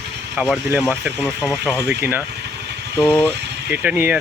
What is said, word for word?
খাবার দিলে মাছের কোনো সমস্যা হবে কি না, তো এটা নিয়ে